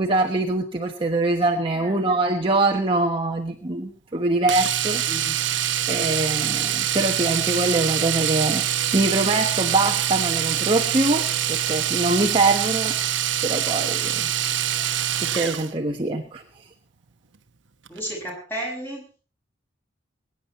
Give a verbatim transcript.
usarli tutti, forse dovrei usarne uno al giorno di, proprio diverso, e, però sì, anche quella è una cosa che mi prometto, basta, non ne comprerò più perché non mi servono, però poi succede sempre così, ecco. Invece i cappelli?